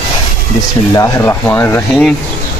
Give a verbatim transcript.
बिस्मिल्लाहिर्रहमानिर्रहीम।